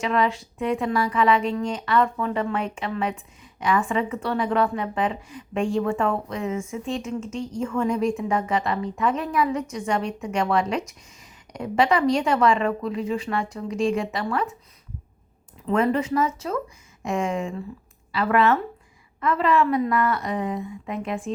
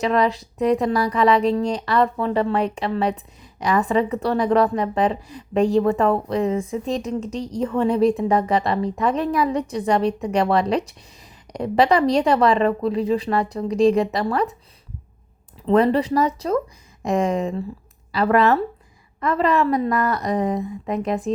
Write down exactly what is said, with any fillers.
ጭራሽ ትህትናን ካላገኘ አርፎ እንደማይቀመጥ አስረግጦ ነግሯት ነበር። በየቦታው ስትሄድ እንግዲህ የሆነ ቤት እንዳጋጣሚ ታገኛለች። እዛ ቤት ትገባለች። በጣም የተባረኩ ልጆች ናቸው እንግዲህ የገጠሟት፣ ወንዶች ናቸው። አብርሃም አብርሃምና ተንከሴ